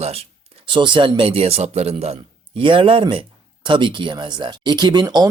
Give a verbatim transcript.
Sosyal medya hesaplarından. Yerler mi? Tabii ki yemezler. iki bin on